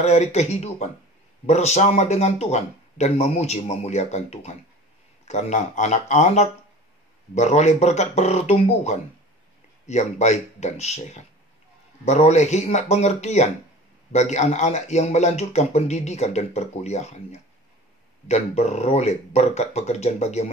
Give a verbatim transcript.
hari kehidupan bersama dengan Tuhan dan memuji memuliakan Tuhan. Karena anak-anak beroleh berkat pertumbuhan yang baik dan sehat. Beroleh hikmat pengertian bagi anak-anak yang melanjutkan pendidikan dan perkuliahannya. Dan beroleh berkat pekerjaan bagi yang